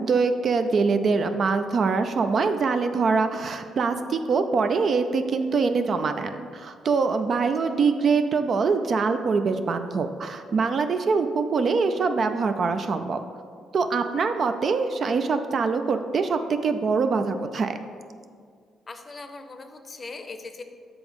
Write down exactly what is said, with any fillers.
বৈজ্ঞানিক জেলেদের মাছ ধরার সময় জালে ধরা প্লাস্টিকও পরে এতে কিন্তু এনে জমা দেন। তো বায়োডিগ্রেডেবল জাল পরিবেশ বান্ধব, বাংলাদেশের উপকূলে এসব ব্যবহার করা সম্ভব। তো আপনার মতে এসব চালু করতে সব থেকে বড় বাধা কোথায়? আসলে আমার মনে হচ্ছে এই যে যে